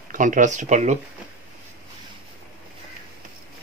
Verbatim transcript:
Contrast पल्लू।